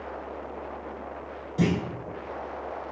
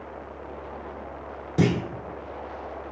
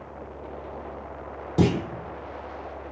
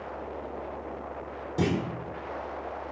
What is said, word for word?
(no speech)